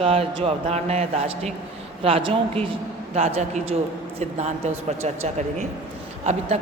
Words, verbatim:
का जो अवधारणा है दार्शनिक राजाओं की राजा की जो सिद्धांत है उस पर चर्चा करेंगे। अभी तक